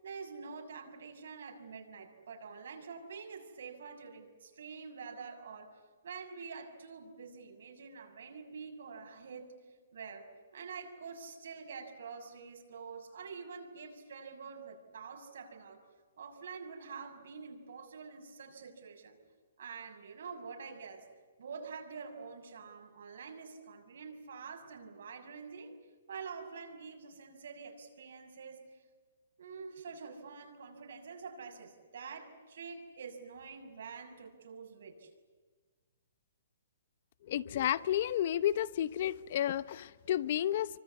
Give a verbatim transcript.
There is no temptation at midnight, but online shopping is safer during extreme weather or when we are too busy. Imagine a rainy week or a heat wave, and I could still get groceries, clothes, or even gifts delivered without stepping out. Offline would have been impossible in such situation. And you know what I guess? Both have their own charm. Online is convenient, fast, and wide-ranging, while offline gives a sensory experiences, mm, social fun, confidence, and surprises. That trick is knowing when to choose which. Exactly, and maybe the secret uh, to being a